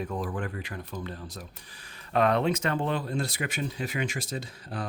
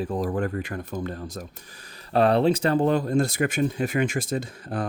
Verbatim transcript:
or whatever you're trying to foam down. So uh, links down below in the description if you're interested. Uh,